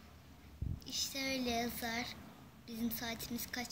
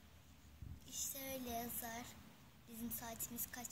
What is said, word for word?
İşte öyle yazar. Bizim saatimiz kaç